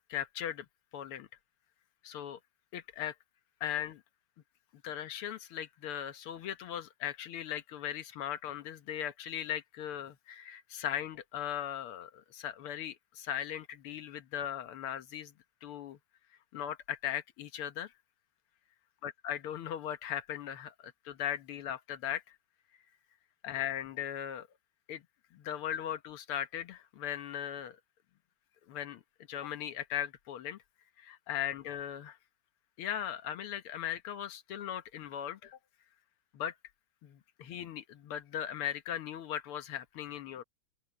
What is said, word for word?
captured Poland. So it act and the Russians, like the Soviet, was actually like very smart on this. They actually like uh, signed a si- very silent deal with the Nazis to not attack each other. But I don't know what happened uh, to that deal after that. And uh, it the World War Two started when uh, when Germany attacked Poland. And uh, yeah, I mean, like America was still not involved, but he kn- but the America knew what was happening in Europe.